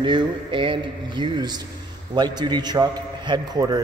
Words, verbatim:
New and used light-duty truck headquarters.